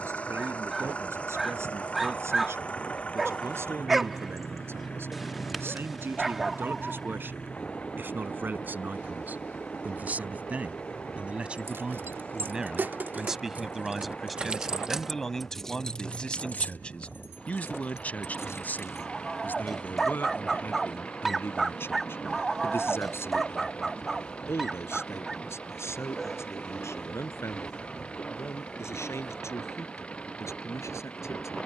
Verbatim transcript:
believe in the dogmas expressed in the fourth century, which have lost all meaning for many times, to the same duty of idolatrous worship, if not of relics and icons, than for Sabbath day and the letter of the Bible. Ordinarily, when speaking of the rise of Christianity, men belonging to one of the existing churches use the word church in the singular, as though there were and had been only one church. But this is absolutely incorrect. All those statements are so utterly untrue and unfounded, one is ashamed to refute them as pernicious activity.